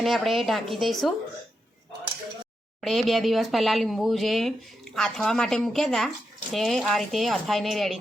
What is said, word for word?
અને આપણે ઢાંકી દઈશું. આપણે બે દિવસ પહેલાં લીંબુ જે આથવા માટે મૂક્યા હતા તે આ રીતે અથાઈને રેડી